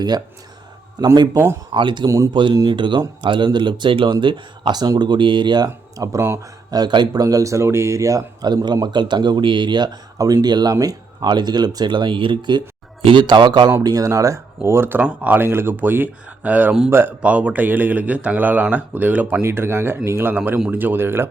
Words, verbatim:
நம்ம இப்போ ஆலயத்துக்கு முன்பகுதியில் நின்றுட்டுருக்கோம். அதுலேருந்து லெஃப்ட் சைடில் வந்து அசனம் கொடுக்கக்கூடிய ஏரியா, அப்புறம் கழிப்பிடங்கள் செல்லக்கூடிய ஏரியா, அது மட்டும் மக்கள் தங்கக்கூடிய ஏரியா அப்படின்ட்டு எல்லாமே ஆலயத்துக்கு லெஃப்ட் சைடில் தான் இருக்குது. இது தவக்காலம் அப்படிங்கிறதுனால ஒவ்வொருத்தரும் ஆலயங்களுக்கு போய் ரொம்ப பாவப்பட்ட ஏழைகளுக்கு தங்களாலான உதவிகளை பண்ணிகிட்டு இருக்காங்க. நீங்களும் அந்த மாதிரி முடிஞ்ச உதவிகளை